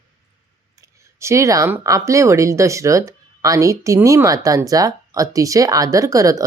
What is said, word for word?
श्रीराम आपले वडील दशरथ आणि तिन्ही मातांचा अतिशय आदर करत असत.